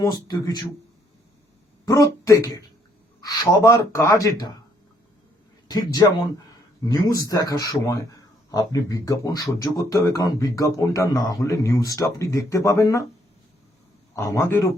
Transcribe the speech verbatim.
সমস্ত কিছু প্রত্যেকের সবার কাজ এটা। ঠিক যেমন নিউজ দেখার সময় আপনি বিজ্ঞাপন সহ্য করতে হবে, কারণ বিজ্ঞাপনটা না হলে নিউজটা আপনি দেখতে পাবেন না। আমাদেরও